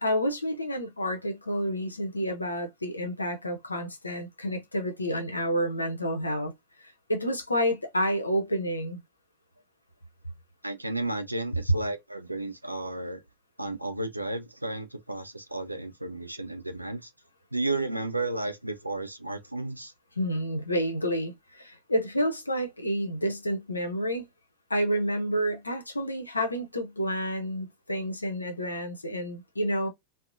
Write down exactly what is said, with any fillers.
I was reading an article recently about the impact of constant connectivity on our mental health. It was quite eye opening. I can imagine it's like our brains are on overdrive trying to process all the information and demands. Do you remember life before smartphones? Hmm, vaguely. It feels like a distant memory. I remember actually having to plan things in advance and, you know,